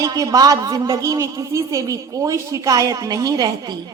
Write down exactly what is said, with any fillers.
के बाद जिंदगी में किसी से भी कोई शिकायत नहीं रहती।